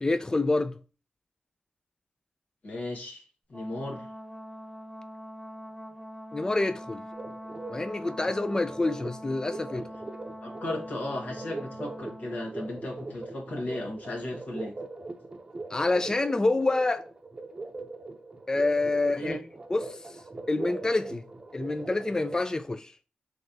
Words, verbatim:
يدخل برضو. ماشي. نيمار. نيمار يدخل، مع اني كنت عايز اقول ما يدخلش بس للاسف يدخل. فكرت اه حاسسك بتفكر كده. طب انت كنت بتفكر ليه او مش عايزه يدخل ليه؟ علشان هو آه يعني بص، المينتاليتي المينتاليتي ما ينفعش يخش.